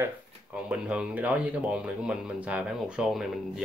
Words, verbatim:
Còn bình thường đối với cái bồn này của mình mình xài khoảng một xô này mình